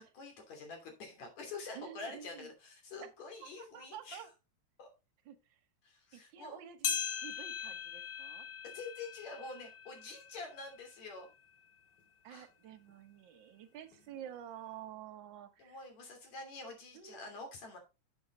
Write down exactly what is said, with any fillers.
かっこいいとかじゃなくて、かっこいいそうしたら怒られちゃうんだけど、すっごいいい雰囲気。いや、親父の渋い感じですか？全然違う、もうね、おじいちゃんなんですよ。あ、でもいいですよ。でも、もうさすがにおじいちゃん、あの奥様